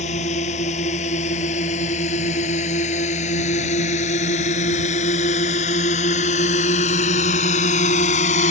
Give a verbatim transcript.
(no speech)